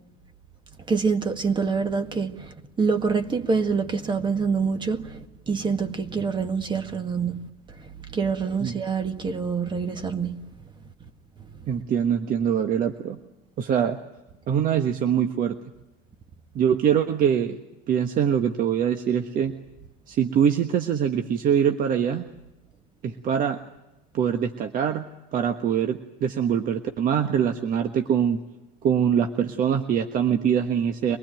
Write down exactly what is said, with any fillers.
que siento, siento la verdad que lo correcto, y pues eso es lo que he estado pensando mucho, y siento que quiero renunciar, Fernando. Quiero renunciar y quiero regresarme. Entiendo, entiendo, Gabriela, pero, o sea, es una decisión muy fuerte. Yo quiero que pienses en lo que te voy a decir, es que si tú hiciste ese sacrificio de ir para allá, es para poder destacar, para poder desenvolverte más, relacionarte con, con las personas que ya están metidas en ese